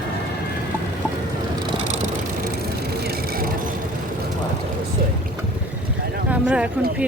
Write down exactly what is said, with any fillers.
আমরা এখন